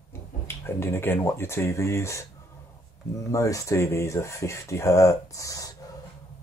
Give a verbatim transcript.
depending again what your T V is. Most T Vs are fifty hertz,